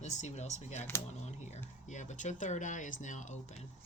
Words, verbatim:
Let's see what else we got going on here. Yeah, but your third eye is now open.